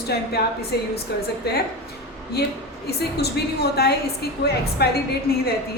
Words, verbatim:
उस टाइम पे आप इसे यूज़ कर सकते हैं। ये इसे कुछ भी नहीं होता है, इसकी कोई एक्सपायरी डेट नहीं रहती है।